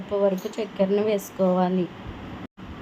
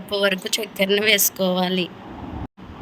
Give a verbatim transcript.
Cup వరకు చక్కెరను వేసుకోవాలి.